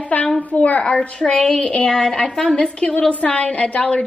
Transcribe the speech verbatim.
found for our tray, and I found this cute little sign at Dollar